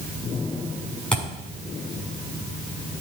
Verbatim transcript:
(no speech)